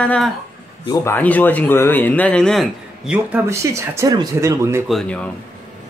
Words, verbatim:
하나 이거 많이 좋아진 거예요. 옛날에는 이 옥타브 C 자체를 제대로 못 냈거든요.